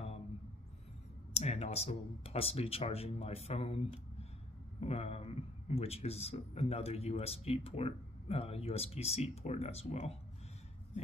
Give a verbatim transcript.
um, and also possibly charging my phone, um, which is another U S B port, uh, U S B C port as well.